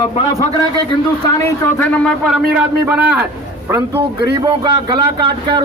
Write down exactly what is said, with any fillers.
बड़ा फख्र है कि हिंदुस्तानी चौथे नंबर पर अमीर आदमी बना है, परंतु गरीबों का गला काट कर